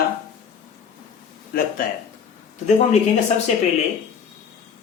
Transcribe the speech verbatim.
लगता है। तो देखो हम लिखेंगे सबसे पहले